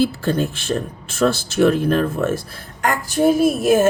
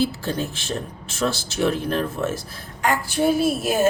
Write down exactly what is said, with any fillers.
deep connection. Trust your inner voice. Actually ये